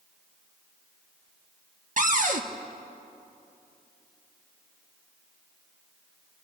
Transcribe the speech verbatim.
(no speech)